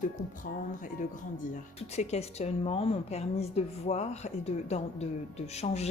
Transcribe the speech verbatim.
de comprendre et de grandir. Tous ces questionnements m'ont permis de voir et de, de, de, de changer